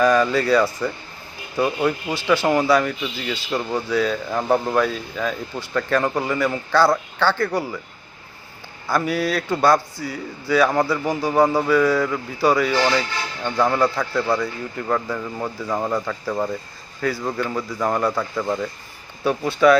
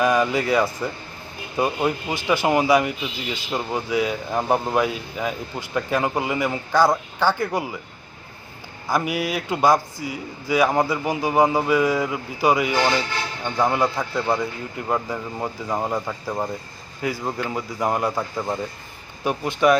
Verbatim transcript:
লেগে আছে। তো ওই পোস্টটা সম্বন্ধে আমি একটু জিজ্ঞেস করবো যে বাবলু ভাই এই পোস্টটা কেন করলেন এবং কার কাকে করলেন। আমি একটু ভাবছি যে আমাদের বন্ধু বান্ধবের ভিতরেই অনেক ঝামেলা থাকতে পারে, ইউটিউবারদের মধ্যে ঝামেলা থাকতে পারে, ফেসবুকের মধ্যে ঝামেলা থাকতে পারে। তো পোস্টটা